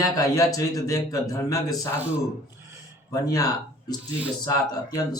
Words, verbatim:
का यह चरित्र देखकर धर्मज्ञ साधु बनिया स्त्री के साथ अत्यंत